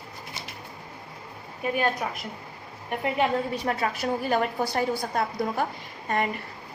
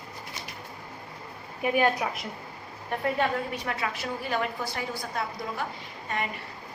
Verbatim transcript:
क्या दिया, attraction. Definitely आप दोनों के बीच में अट्रैक्शन होगी, लव एट फर्स्ट साइट हो सकता है आप दोनों का। एंड